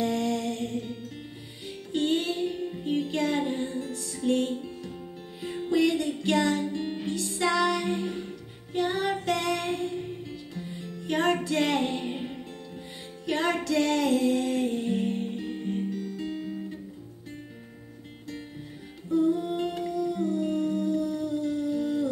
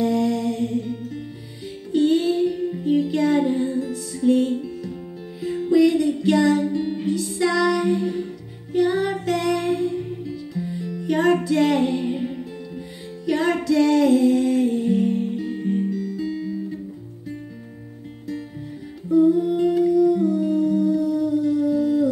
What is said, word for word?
If you gotta sleep with a gun beside your bed, you're dead, you're dead. Ooh.